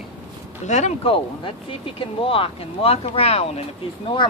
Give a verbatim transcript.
Let him go. Let's see if he can walk and walk around, and if he's normal.